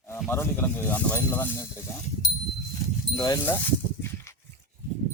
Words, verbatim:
மரவள்ளி கிழங்கு அந்த வயலில் தான் நின்றுட்டுருக்கேன். இந்த வயலில்